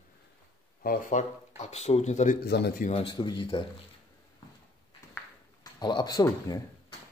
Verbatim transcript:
Ale fakt absolutně tady zanetý, nevím, jestli to vidíte. Ale absolutně.